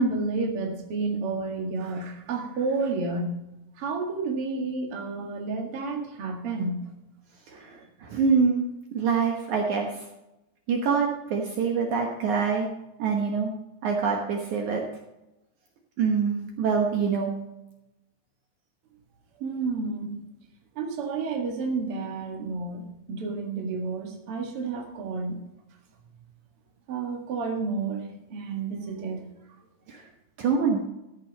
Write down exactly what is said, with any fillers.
Believe it's been over a year, a whole year. How did we uh, let that happen? Hmm, life, I guess. You got busy with that guy, and you know, I got busy with, mm, well, you know, Hmm. I'm sorry I wasn't there more during the divorce. I should have called, uh, called more and visited. tone.